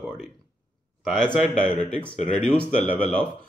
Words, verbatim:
body. Thiazide diuretics reduce the level of